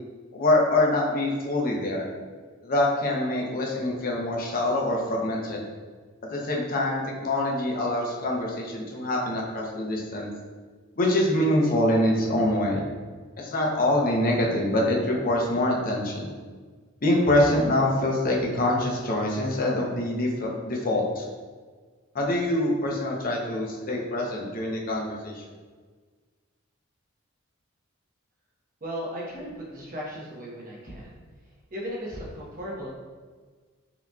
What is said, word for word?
or, or not be fully there. That can make listening feel more shallow or fragmented. At the same time, technology allows conversation to happen across the distance, which is meaningful in its own way. It's not only negative, but it requires more attention. Being present now feels like a conscious choice instead of the def- default. How do you personally try to stay present during the conversation? Well, I try to put distractions away when I can, even if it's uncomfortable.